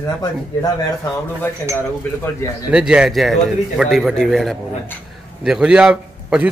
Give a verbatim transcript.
ਭਾਜੀ ਜਿਹੜਾ ਵੈੜ ਸਾਂਭ ਲੂਗਾ ਚੰਗਾ ਰਹੂ ਬਿਲਕੁਲ ਜਾਇਜ਼ ਨਹੀਂ ਜਾਇਜ਼ ਜਾਇਜ਼ ਵੱਡੀ ਵੱਡੀ ਵੈੜ ਹੈ ਪੂਰੀ। ਦੇਖੋ ਜੀ ਆ